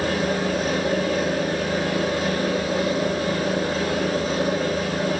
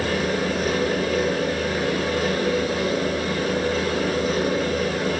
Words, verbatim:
(no speech)